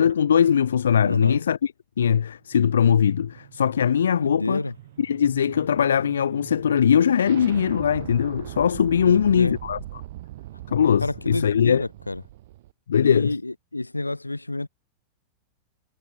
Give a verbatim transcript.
com dois mil funcionários, ninguém sabia que eu tinha sido promovido. Só que a minha roupa Hum, queria dizer que eu trabalhava em algum setor ali. E eu já era engenheiro lá, entendeu? Só subi um nível lá só. cara, Cabuloso. que Isso aí é doideira, cara. doideira. E, e esse negócio de investimento